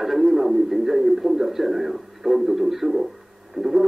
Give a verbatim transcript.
사장님하고 굉장히 폼 잡잖아요. 돈도 좀 쓰고 누구나